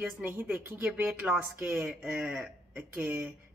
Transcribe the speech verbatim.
videos नहीं देखी, ये वेट लॉस के आ, के